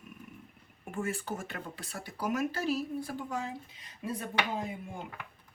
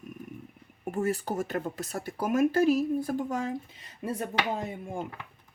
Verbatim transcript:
обов'язково треба писати коментарі, не забуваємо. Не забуваємо